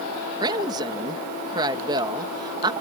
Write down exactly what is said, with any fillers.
"Crimson?" cried Bill.